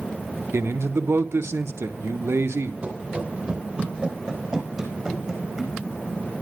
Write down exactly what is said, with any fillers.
Get into the boat this instant, you lazy